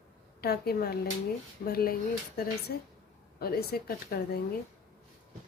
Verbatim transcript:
टाँके मार लेंगे, भर लेंगे इस तरह से और इसे कट कर देंगे।